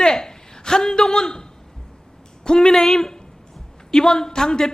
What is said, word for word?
한동훈 국민의힘 이번 당대표